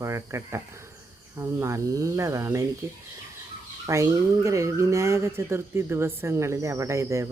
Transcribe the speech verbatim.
കുഴക്കട്ട. അത് നല്ലതാണ്. എനിക്ക് ഭയങ്കര വിനായക ചതുർത്ഥി ദിവസങ്ങളിൽ അവിടെ ഇതേപോലെ